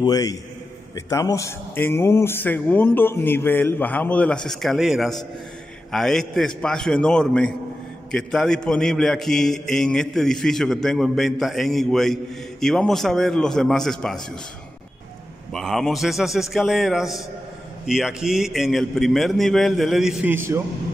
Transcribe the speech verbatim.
Way. Estamos en un segundo nivel, bajamos de las escaleras a este espacio enorme que está disponible aquí en este edificio que tengo en venta en Higüey, y vamos a ver los demás espacios. Bajamos esas escaleras y aquí en el primer nivel del edificio